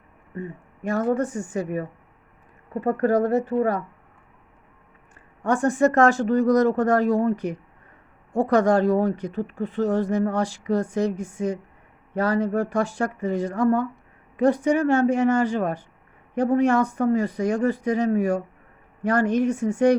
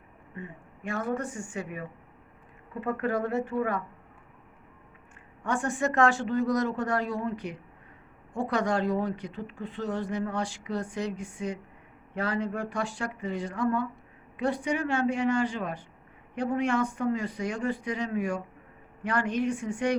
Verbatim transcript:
Yalnız o da sizi seviyor. Kupa kralı ve Turan. Aslında size karşı duyguları o kadar yoğun ki. O kadar yoğun ki. Tutkusu, özlemi, aşkı, sevgisi. Yani böyle taşacak derecede ama gösteremeyen bir enerji var. Ya bunu yansıtamıyorsa ya gösteremiyor. Yani ilgisini, sevgisini